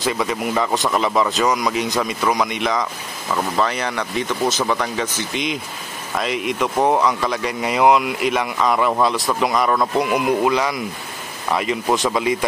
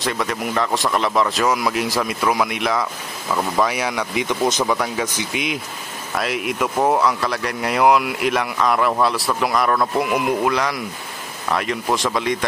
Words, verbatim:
Sa iba't ibang dako sa Calabarzon, maging sa Metro Manila, mga kababayan, at dito po sa Batangas City ay ito po ang kalagayan ngayon. Ilang araw, halos tatlong araw na pong umuulan. Ayon po sa balita